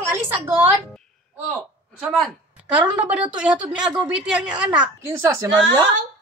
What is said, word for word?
alis agad. Oh, unsa man? Karon ra ba daw to ihatod mi agaw biti ang anak? Kinsa si Maria?